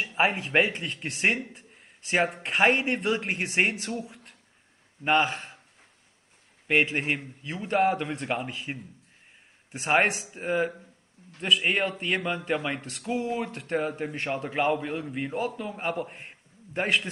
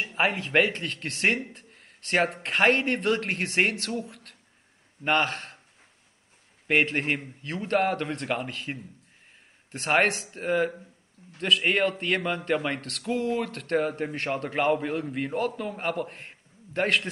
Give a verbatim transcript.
eigentlich weltlich gesinnt. Sie hat keine wirkliche Sehnsucht nach Bethlehem, Juda, da will sie gar nicht hin. Das heißt, das ist eher jemand, der meint es gut, der, dem ist auch der Glaube irgendwie in Ordnung, aber da ist das